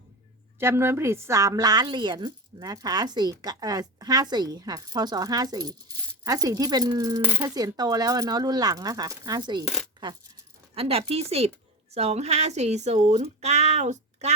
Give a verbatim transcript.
จำนวนผลิตสามล้านเหรียญ นะคะสี่เอ่อห้าสี่ค่ะพศห้าสี่ห้าสี่ที่เป็นพระเศียรโตแล้วเนาะรุ่นหลังอะค่ะห้าสี่ค่ะอันดับที่สิบสองห้าสี่ศูนย์เก้า